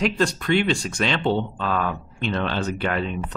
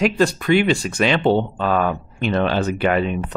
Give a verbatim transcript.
take this previous example, uh, you know, as a guiding